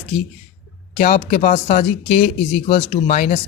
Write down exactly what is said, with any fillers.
की क्या आपके पास था जी, k is equals to minus